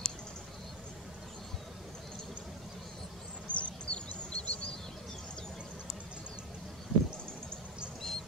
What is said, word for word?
(no speech)